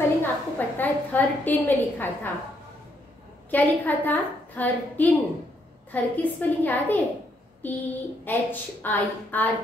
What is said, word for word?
Spelling आपको पता है, थर्टीन में लिखा था। क्या लिखा था? थर्टीन। थर की स्पेलिंग याद है? T H I R